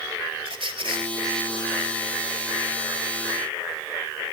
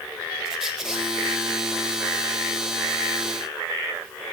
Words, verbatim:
(no speech)